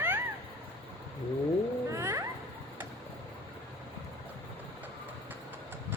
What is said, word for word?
โอ้